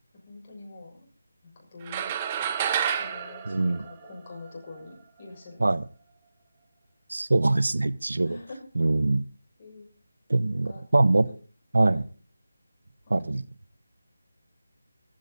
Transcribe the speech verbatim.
本当にもうなんかどういう作るかの根幹のところにいらっしゃるんですか？はい。そうですね、一応。うん。えー、でも、なんかまあ、も、はい。はい。